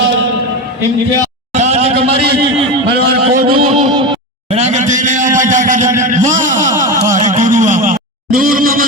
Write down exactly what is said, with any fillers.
इम्तियाज कमरी परिवार कोडू बना के दे रहे हो भाई जाकर वाह भाई कोडू दूर